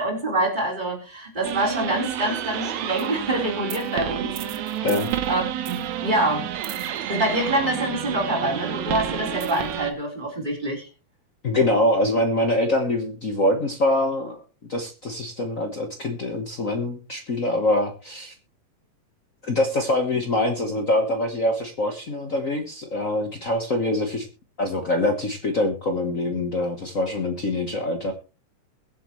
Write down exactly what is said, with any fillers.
und so weiter. Also, das war schon ganz, ganz, ganz streng reguliert bei uns. Ja. Ähm, ja. Also bei dir klang das ein bisschen lockerer, ne? Du hast dir das selber einteilen dürfen, offensichtlich. Genau, also meine, meine Eltern, die, die wollten zwar, dass, dass ich dann als, als Kind Instrument spiele, aber das, das war irgendwie nicht meins. Also da, da war ich eher auf der Sportschiene unterwegs. Äh, Gitarre ist bei mir sehr viel, also relativ später gekommen im Leben. Da, das war schon im Teenageralter.